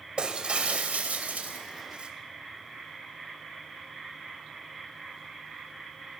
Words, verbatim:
(no speech)